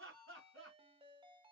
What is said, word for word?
(no speech)